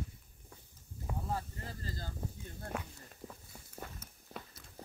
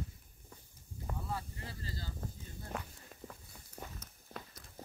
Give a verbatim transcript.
Allah trene bineceğim. Bir şey yok.